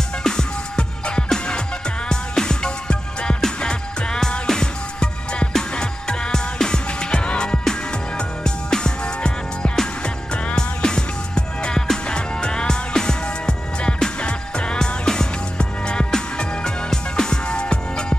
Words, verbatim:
(no speech)